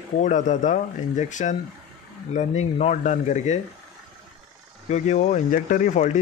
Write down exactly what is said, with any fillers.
code आता था injection learning not done करके, क्योंकि वो इंजेक्टर ही फॉल्टी